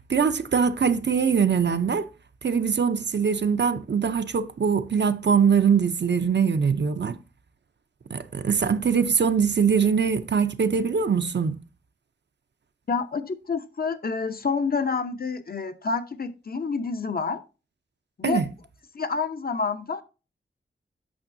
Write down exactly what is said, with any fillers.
Birazcık daha kaliteye yönelenler televizyon dizilerinden daha çok bu platformların dizilerine yöneliyorlar. E, Sen televizyon dizilerini takip edebiliyor musun? Ya açıkçası e, son dönemde e, takip ettiğim bir dizi var ve Evet. bu diziyi aynı zamanda